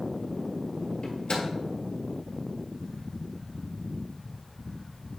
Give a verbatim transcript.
(no speech)